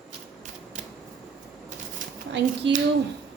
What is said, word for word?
Thank you.